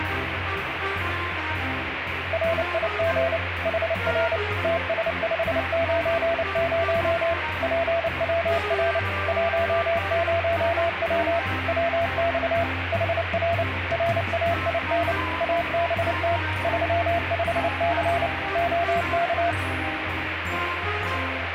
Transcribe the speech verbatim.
(no speech)